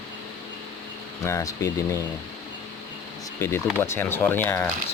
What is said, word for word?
Nah, speed ini. Speed itu buat sensornya